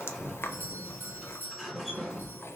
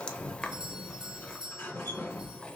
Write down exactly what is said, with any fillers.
(no speech)